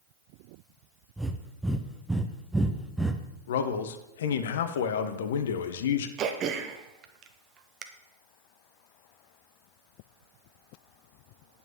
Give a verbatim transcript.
Ruggles, hanging halfway out of the window as usual.